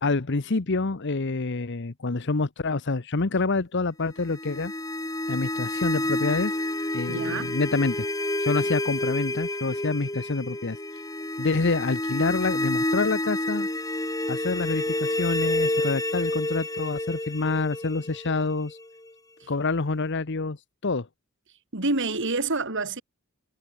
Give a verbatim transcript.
al principio, eh, cuando yo mostraba, o sea, yo me encargaba de toda la parte de lo que era administración de propiedades, eh, Ya. netamente. Yo no hacía compraventa, yo hacía administración de propiedades. Desde alquilarla, demostrar la casa, hacer las verificaciones, redactar el contrato, hacer firmar, hacer los sellados, cobrar los honorarios, todo. Dime, ¿y eso lo hacía?